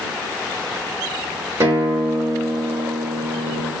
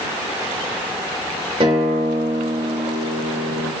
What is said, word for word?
(no speech)